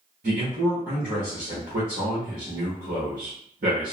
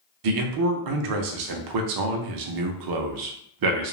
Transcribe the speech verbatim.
The emperor undresses and puts on his new clothes. That is